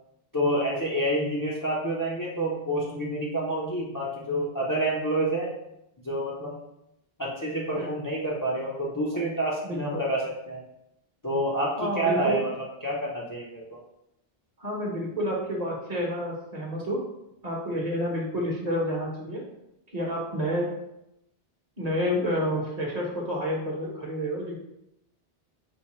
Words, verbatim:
तो ऐसे AI engineers काफी हो जाएंगे, तो पोस्ट भी मेरी कम होगी। बाकी जो अदर एम्प्लॉयज है जो मतलब अच्छे से परफॉर्म नहीं कर पा रहे हो, तो दूसरे टास्क में हम लगा सकते हैं। तो आपकी क्या राय है, मतलब क्या करना चाहिए मेरे को? हाँ, मैं बिल्कुल आपकी बात से है ना सहमत हूँ। आपको यही है ना बिल्कुल इसी तरफ जाना चाहिए कि आप नए नए फ्रेशर्स को तो हायर कर कर ही रहे हो,